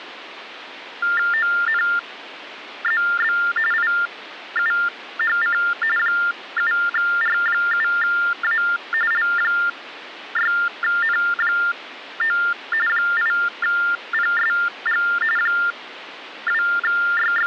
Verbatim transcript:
(no speech)